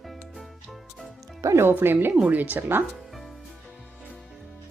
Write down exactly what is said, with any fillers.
இப்போ லோ ஃப்ளேம்லேயே மூடி வச்சிடலாம்.